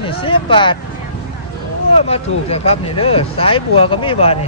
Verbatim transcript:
นี่สิบบาทโอ้มาถูกแต่ครับนี่เด้อสายบัวก็มีบาทนี่